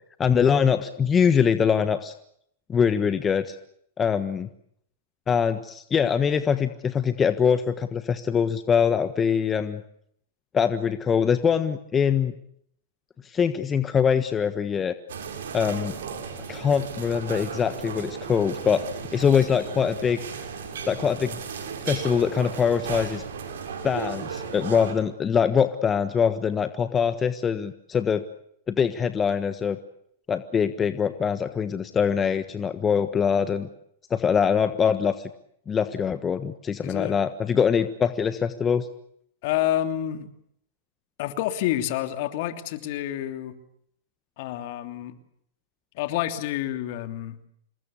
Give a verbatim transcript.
And the lineups, usually the lineups, really, really good. Um, and yeah, I mean, if I could, if I could get abroad for a couple of festivals as well, that would be, um, that would be really cool. There's one in, I think it's in Croatia every year. Um, I can't remember exactly what it's called, but it's always like quite a big, like quite a big festival that kind of prioritizes bands rather than like rock bands rather than like pop artists. So, the, so the the big headliners are like big, big rock bands like Queens of the Stone Age and like Royal Blood and stuff like that. And I'd, I'd love to love to go abroad and see something like that. Have you got any bucket list festivals? Um, I've got a few. So I'd, I'd like to do. Um, I'd like to do um,